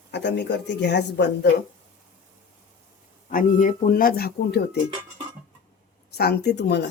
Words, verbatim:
आता मी करते गॅस बंद आणि हे पुन्हा झाकून ठेवते. सांगते तुम्हाला